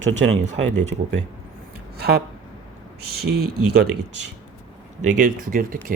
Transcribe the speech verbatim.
전체량이 사의 네 제곱에 사 씨 이가 되겠지. 네 개, 두 개를 택해.